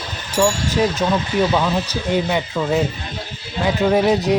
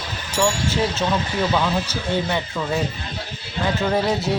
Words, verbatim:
সবচেয়ে জনপ্রিয় বাহন হচ্ছে এই মেট্রো রেল। মেট্রো রেলে যে